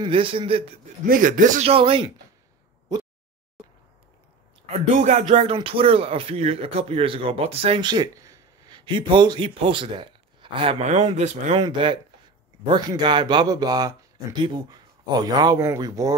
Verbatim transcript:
this and that. Nigga, this is your lane. What? A dude got dragged on Twitter a few years, a couple years ago about the same shit. He post, he posted that. I have my own this, my own that. Birkin guy, blah, blah, blah. And people, oh, y'all won't reward